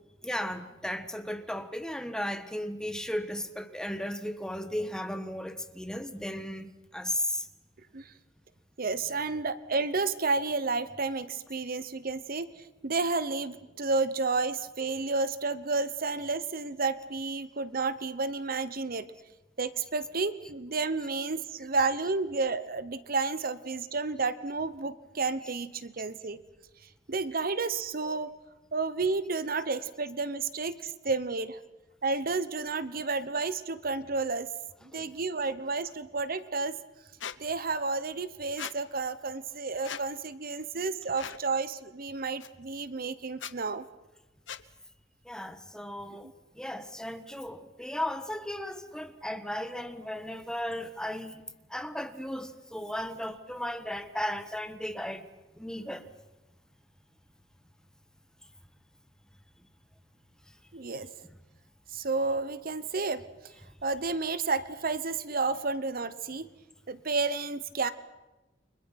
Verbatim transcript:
Yeah, that's a good topic, and I think we should respect elders because they have a more experience than us. Yes, and elders carry a lifetime experience, we can say. They have lived through joys, failures, struggles, and lessons that we could not even imagine it. Expecting them means valuing the declines of wisdom that no book can teach, we can say. They guide us so uh, we do not expect the mistakes they made. Elders do not give advice to control us, they give advice to protect us. They have already faced the co- conse- uh, consequences of choice we might be making now. Yeah, so yes, and true. They also give us good advice, and whenever I am confused, so I'm talk to my grandparents, and they guide me well. Yes. So we can say uh, they made sacrifices we often do not see. The parents,